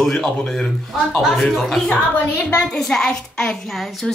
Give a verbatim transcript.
Wil je abonneren? Want Abonneer als je nog niet geabonneerd bent, is het echt erg. Zo